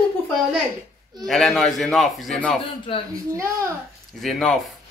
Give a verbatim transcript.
Poo for your leg. Eleanor, is enough. Is enough. Don't drag it. No. It's enough.